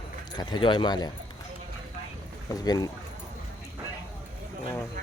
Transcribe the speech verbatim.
ขาดทยอยมาแล้วมันจะเป็น